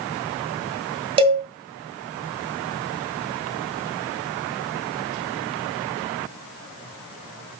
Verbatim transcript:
(no speech)